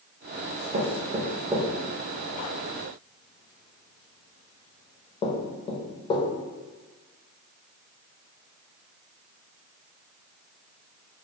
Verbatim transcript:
(no speech)